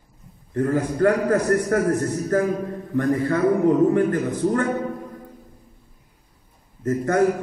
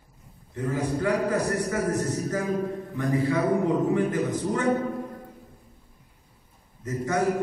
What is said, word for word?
Pero las plantas estas necesitan manejar un volumen de basura de tal